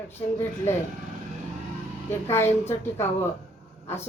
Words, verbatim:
आरक्षण भेटलंय ते कायमचं टिकावं असं